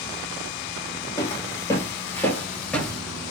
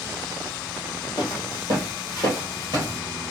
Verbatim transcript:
(no speech)